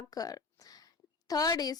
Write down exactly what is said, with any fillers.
कर. Third is